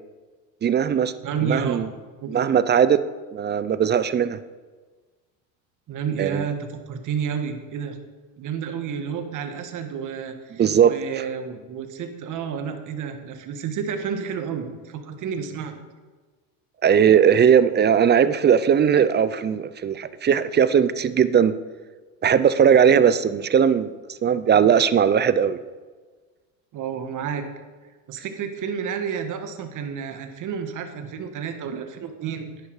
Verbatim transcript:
دي مهما نانجي مهما اه مهما اتعادت ما, ما بزهقش منها. نانجي، يا يعني انت فكرتني قوي، ايه ده، جامده قوي، اللي هو بتاع الاسد و... و... بالظبط. والست، اه لا ايه ده، الأف- سلسله الافلام دي حلوه قوي، فكرتني بسمعها. هي هي انا عيب في الافلام إن- او في في الح- في في افلام كتير جدا بحب اتفرج عليها، بس المشكله م- اسمها ما بيعلقش مع الواحد قوي. اه معاك، بس فكره فيلم ناريا ده اصلا كان ألفين ومش عارف ألفين وثلاثة ولا ألفين واثنين.